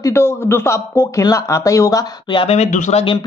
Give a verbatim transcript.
तो दोस्तों आपको खेलना आता ही होगा। तो यहाँ पे मैं दूसरा गेम